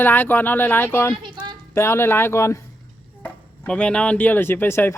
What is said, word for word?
ลายก่อนเอาลายก่อนแต่เอาลายก่อนโมเมนต์เอาอันเดียวเลยสิไปใส่